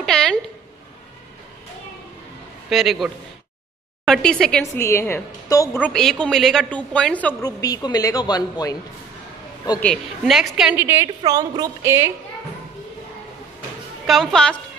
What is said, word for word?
and very good thirty seconds लिए हैं, तो ग्रुप ए को मिलेगा टू पॉइंट्स और ग्रुप बी को मिलेगा one point. Okay, next candidate from group A, come fast.